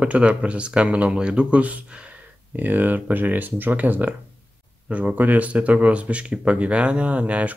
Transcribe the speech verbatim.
Po čia dar prasiskambinom laidukus ir pažiūrėsim žvakes dar. Žvakutės tai tokios biškai pagyvenę, neaišku,